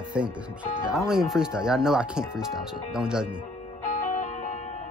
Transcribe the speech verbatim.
I think or some shit. I don't even freestyle. Y'all know I can't freestyle, so don't judge me.